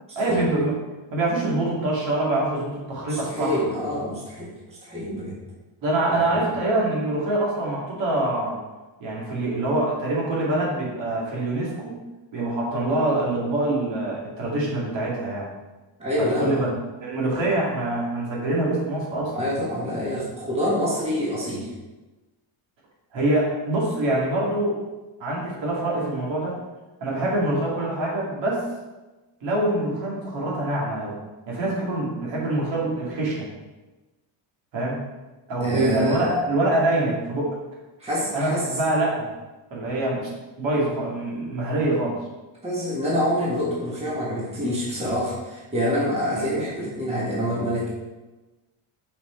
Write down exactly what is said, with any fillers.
أي فكرة بقى، ما بيعرفوش يضبطوا الطشة ولا بيعرفوا يضبطوا التخريطة الصح. مستحيل، اه مستحيل مستحيل بجد. ده انا انا عرفت تقريبا ان الملوخية اصلا محطوطة، يعني في ال- اللي هو تقريبا كل بلد بيبقى في اليونسكو بيبقوا حاطين لها الاطباق ال- التراديشنال بتاعتها يعني، ايوه بتاعت كل لا. بلد. الملوخية احنا احنا مسجلينها باسم مصر اصلا. ايوه طبعا، لا هي خضار مصري اصيل. هي بص يعني برضو عندي اختلاف رأي في الموضوع ده. انا بحب الملوخية وكل حاجة، بس لو الملوخية متخلطة ناعمة قوي. يعني في ناس بتحب بتحب الملوخية الخشنة، فاهم؟ او بيبقى الورق آه الورقة باينة في بقك. حاسس انا حاسس بحبها لا، اللي هي بايظة خالص، م- مهرية خالص. حاسس ان انا عمري ما دقت ملوخيه وما عجبتنيش بصراحه. يعني انا هتلاقيني بحب الاتنين عادي، انا ولا ملاك.